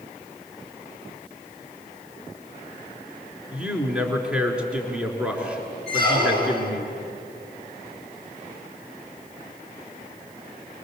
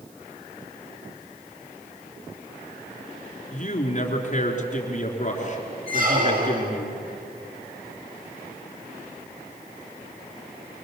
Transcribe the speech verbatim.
You never cared to give me a brush when he had given you